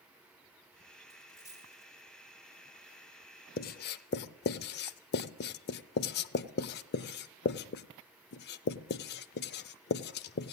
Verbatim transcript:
(no speech)